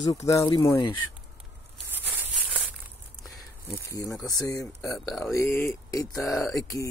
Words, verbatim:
O que dá limões. Aqui não consigo. Ah, está ali e está aqui.